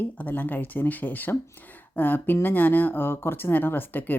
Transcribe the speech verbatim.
അതെല്ലാം കഴിച്ചതിന് ശേഷം പിന്നെ ഞാൻ കുറച്ച് നേരം റെസ്റ്റൊക്കെ